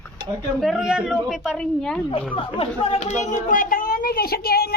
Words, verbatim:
Pero yan, lupi pa rin yan. Mas parang kulingin ko itang yan eh, kaysa kaya